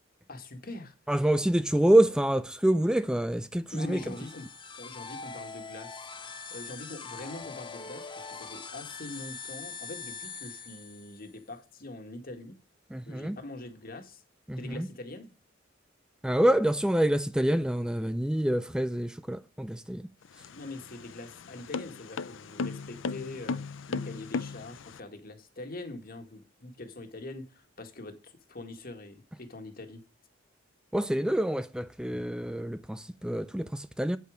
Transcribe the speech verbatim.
Ah, super. Enfin, je vends aussi des churros, enfin, tout ce que vous voulez, quoi. Est-ce que vous Non, mais aimez j'ai comme envie qu'on oh, j'ai envie qu'on parle de glace. Euh, j'ai envie qu'on- vraiment qu'on parle de glace parce que ça fait assez longtemps. En fait, depuis que je suis, j'étais parti en Italie, que j'ai Mhm, pas mangé de glace. C'est des glaces mhm. italiennes? Ah ouais, bien sûr, on a les glaces italiennes, là, on a vanille, euh, fraises et chocolat en glace italienne. Non, mais c'est des glaces à l'italienne, c'est-à-dire que vous respectez euh, le cahier des charges pour faire des glaces italiennes ou bien vous dites qu'elles sont italiennes parce que votre fournisseur est, est en Italie? Bon, c'est les deux, on respecte euh, le principe, euh, tous les principes italiens.